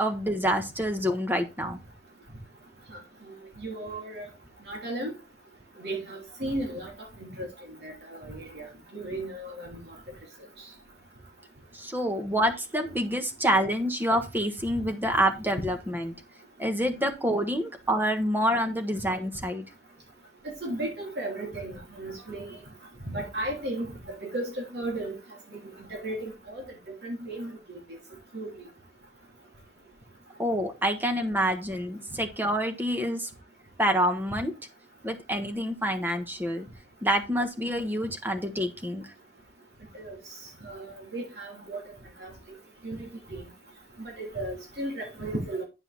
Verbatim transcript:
of disaster zone right now. Huh, uh, you are uh, not alone. We have seen a lot of interest in that uh, area during uh, our market research. So, what's the biggest challenge you are facing with the app development? Is it the coding or more on the design side? It's a bit of everything, honestly. But I think the biggest hurdle has been integrating all the different payment gateways securely. Oh, I can imagine. Security is paramount with anything financial. That must be a huge undertaking. It is. Uh, we have got a fantastic security team, but it uh, still requires a lot